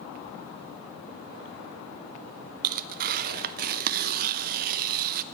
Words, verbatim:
(no speech)